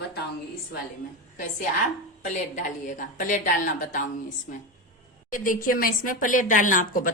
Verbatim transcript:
बताऊंगी इस वाले में कैसे आप प्लेट डालिएगा। प्लेट डालना बताऊंगी इसमें। ये देखिए मैं इसमें प्लेट डालना आपको